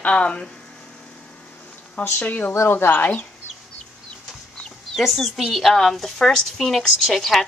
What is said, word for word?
Um, I'll show you the little guy. This is the um, the first phoenix chick hatched